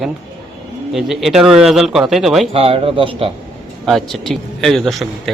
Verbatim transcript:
এই যে এটারও রেজাল্ট করা তাই তো ভাই? হ্যাঁ, এটা দশটা। আচ্ছা ঠিক, এই যে দর্শক